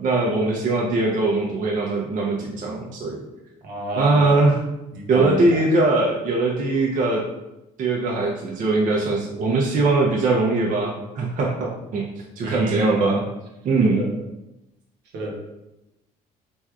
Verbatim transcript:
那我们希望第二个我们不会那么那么紧张，所以啊、呃，有了第一个，有了第一个，第二个孩子就应该算是我们希望的比较容易吧，嗯，就看怎样吧，嗯，是。